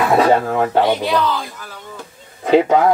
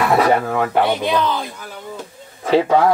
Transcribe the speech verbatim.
Jangan mantap apa. Siapa?